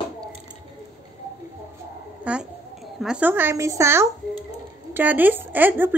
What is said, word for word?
Đấy, mã số hai mươi sáu Tradis ét vê